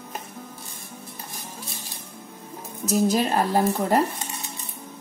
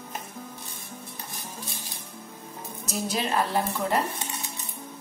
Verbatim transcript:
ginger అల్లం కూడా